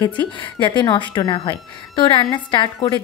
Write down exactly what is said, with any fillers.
যাতে নষ্ট না হয়। তো রান্না স্টার্ট করে